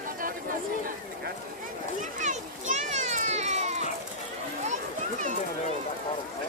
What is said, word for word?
You can bring it over that bottle.